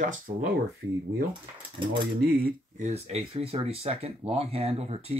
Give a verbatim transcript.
adjust the lower feed wheel, and all you need is a three thirty-second long-handled or T